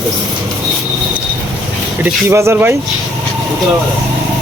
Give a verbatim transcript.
এটা কি বাজার ভাই?